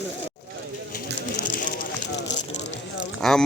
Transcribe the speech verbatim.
આ